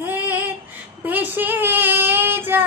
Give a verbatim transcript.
ভেসে